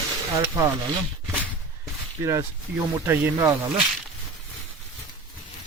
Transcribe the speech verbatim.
arpa alalım. Biraz yumurta yemi alalım.